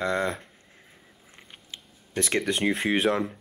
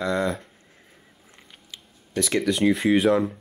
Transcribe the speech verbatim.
Uh, let's get this new fuse on